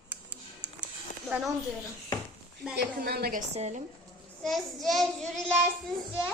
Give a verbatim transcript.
Ben on diyorum. Ben Yakından da gösterelim. Sizce, jüriler sizce?